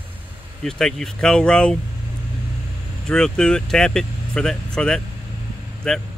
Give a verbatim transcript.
You just take your cold roll, drill through it, tap it for that for that that